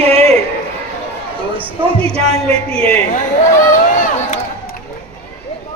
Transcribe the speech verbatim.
दोस्तों की जान लेती है।